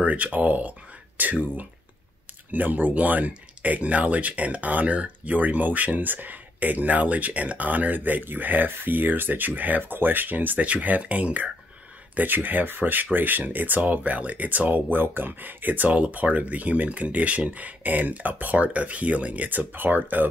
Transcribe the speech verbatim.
Encourage all to, number one, acknowledge and honor your emotions. Acknowledge and honor that you have fears, that you have questions, that you have anger, that you have frustration. It's all valid. It's all welcome. It's all a part of the human condition and a part of healing. It's a part of